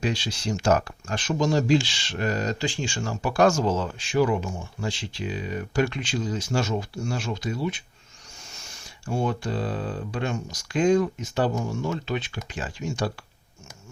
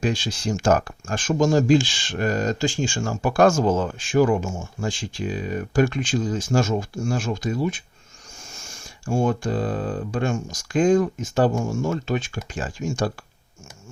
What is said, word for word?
п'ять, шість, сім. Так, а щоб воно більш е, точніше нам показувало, що робимо? Значить, е, переключились на, жовт, на жовтий луч. От, е, беремо Scale і ставимо нуль крапка п'ять. Він так